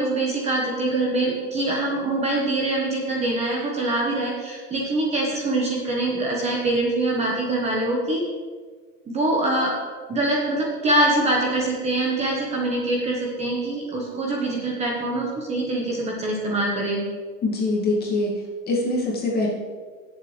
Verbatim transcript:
वो बेसिक आदतें घर में कि हम मोबाइल दे रहे हैं, हमें जितना देना है वो चला भी रहा है, लेकिन ये कैसे सुनिश्चित करें अ, चाहे पेरेंट्स हो या बाकी घर वाले हो कि वो अ, गलत मतलब क्या ऐसी बातें कर सकते हैं, हम क्या ऐसे कम्युनिकेट कर सकते हैं कि उसको जो डिजिटल प्लेटफ़ॉर्म है उसको सही तरीके से बच्चा इस्तेमाल करे? जी, देखिए, इसमें सबसे पहले